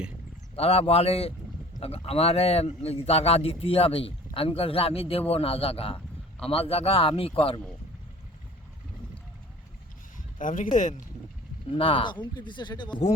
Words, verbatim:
তারা বলে আমারে জায়গা দিতে হবে। আমি বলছি আমি দেব না জায়গা, আমার জায়গা আমি করব। আপনি কি না হুমকি দিচ্ছে সেটা